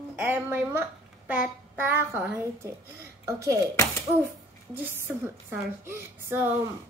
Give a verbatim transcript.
and my mom peta. Okay. Oof. Just so sorry. So